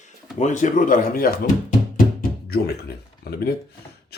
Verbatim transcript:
בואו נצא בלוד על המיח, נו? ג'ו מקנה. מה נבינת?